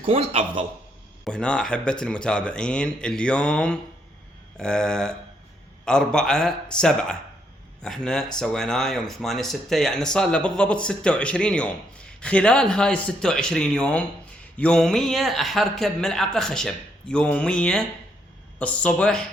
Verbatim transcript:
يكون أفضل. وهنا أحبة المتابعين اليوم أربعة سبعة، احنا سويناه يوم ثمانية ستة، يعني صار له بالضبط ستة وعشرين يوم. خلال هاي الستة وعشرين يوم يوميا أحركه بملعقة خشب، يوميا الصبح